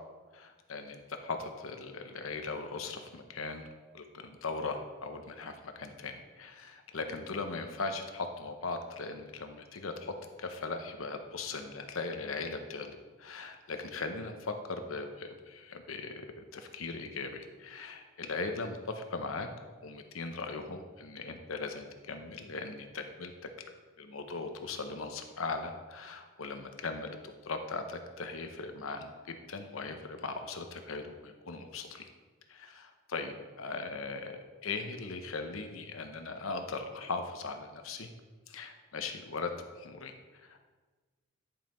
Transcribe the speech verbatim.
لإن أنت حاطط ال العيلة والأسرة في مكان والق الدورة أو المنحة في مكان تاني، لكن دُول ما ينفعش يتحطّوا مع بعض، لإن لمّا تيجي تحُط الكَفّة لأ، يبقى هتبُص إن هتلاقي العيلة بتغلب، لكن خلّينا نفكّر ب ب ب بتفكير إيجابي، العيلة متّفقة معاك ومدّيين رأيهم إن أنت لازم تكمّل، لإن تكملتك للموضوع وتوصل لمنصب أعلى، ولمّا تكمّل الدكتوراه بتاعتك ده هيفرق معاهم جدًا وهيفرق مع أسرتك هي وهيكونوا مبسوطين. طيب آآ إيه اللي يخلّيني إن أنا أقدر أحافظ على نَفْسي ماشي وأرتّب أموري؟